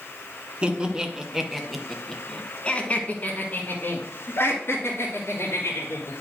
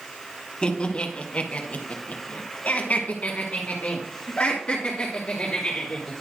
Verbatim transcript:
(no speech)